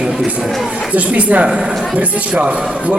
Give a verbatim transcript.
Це ж пісня при свічках.